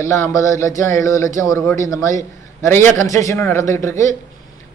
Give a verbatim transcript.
எல்லாம் ஐம்பது லட்சம் எழுபது லட்சம் ஒரு கோடி இந்த மாதிரி நிறைய கன்ஸ்ட்ரக்ஷனும் நடந்துக்கிட்டு இருக்குது.